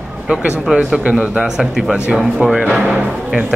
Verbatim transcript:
Creo que es un proyecto que nos da satisfacción poder entrar